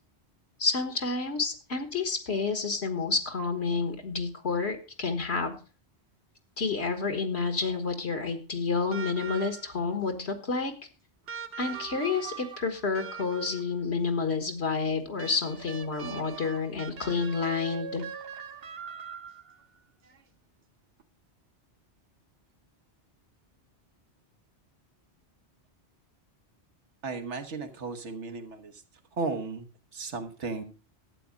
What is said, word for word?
Sometimes empty space is the most calming decor you can have. Do you ever imagine what your ideal minimalist home would look like? I'm curious if you prefer cozy minimalist vibe or something more modern and clean lined. I imagine a cozy minimalist home, something